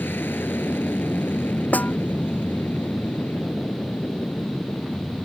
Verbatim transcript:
(no speech)